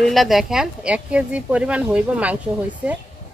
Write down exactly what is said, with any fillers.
দেখেন এক কেজি পরিমাণ হইব মাংস হইছে।